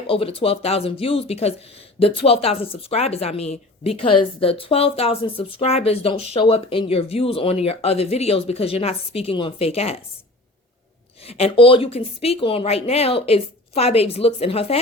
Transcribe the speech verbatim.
over the twelve thousand views because the twelve thousand subscribers, I mean, because the twelve thousand subscribers don't show up in your views on your other videos because you're not speaking on fake ass. And all you can speak on right now is Fi Babes looks and her fashion.